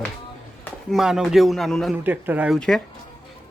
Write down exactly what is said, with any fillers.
માનવ જેવું નાનું નાનું ટ્રેક્ટર આવ્યું છે